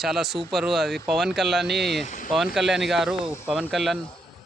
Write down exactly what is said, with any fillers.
చాలా సూపరు. అది పవన్ కళ్యాణ్ పవన్ కళ్యాణ్ గారు పవన్ కళ్యాణ్